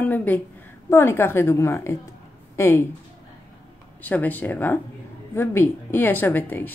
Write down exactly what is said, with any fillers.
ב-B. בואו ניקח לדוגמה את A שווה שבע, ו-B יהיה שווה תשע.